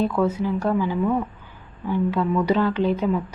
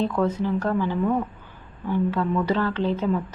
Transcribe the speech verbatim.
కోసినాక మనము ఇంకా ముదురాకులు అయితే మొత్తం